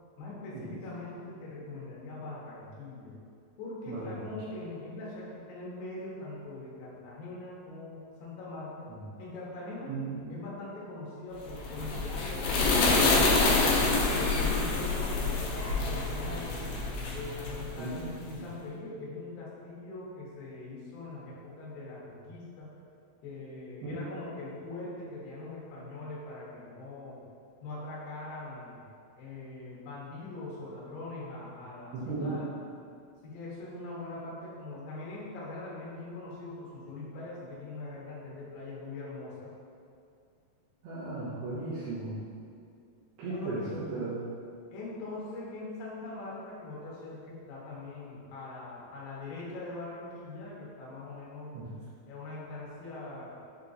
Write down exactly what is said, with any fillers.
Ma específicamente te recomendaría Barranquilla, porque está como Barranquilla. en, en la ciudad que está en el medio tanto de Cartagena como Santa Marta. En Cartagena Mm, es bastante conocida por el Diario de Cartagena, el castillo San Felipe, que es un castillo que se hizo en las épocas de la conquista, que era mm, como que el fuerte que tenían los españoles para que no, no atracaran eh, bandidos o ladrones a, a la ujú. ciudad. Así que eso es una buena parte como... También en Cartagena también es bien conocido por su sol y playa, así que tiene una gran cantidad de playas muy hermosas. Ah, buenísimo. Qué interesante. Entonces, en Santa Marta, que es otra ciudad que está también a la, a la derecha de Barranquilla, que está más o menos a una distancia